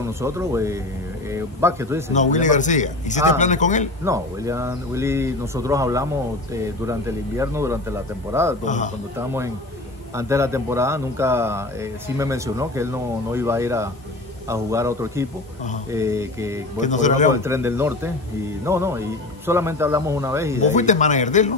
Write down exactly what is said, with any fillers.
Nosotros, eh, eh, Vázquez, tú dices. No, Willy García. ¿Hiciste ah, planes con él? No, William, Willy, nosotros hablamos eh, durante el invierno, durante la temporada, cuando, cuando estábamos en, antes de la temporada, nunca, eh, sí me mencionó que él no, no iba a ir a, a jugar a otro equipo, eh, que bueno, no por el Tren del Norte, y no, no, y solamente hablamos una vez. Y ¿Vos fuiste ahí, manager de él, no?